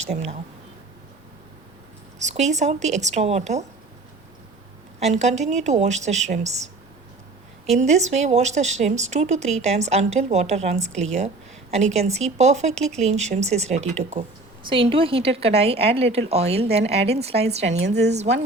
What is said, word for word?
them now. Squeeze out the extra water and continue to wash the shrimps. In this way, wash the shrimps two to three times until water runs clear, and you can see perfectly clean shrimps is ready to cook. So into a heated kadai, add little oil, then add in sliced onions. This is one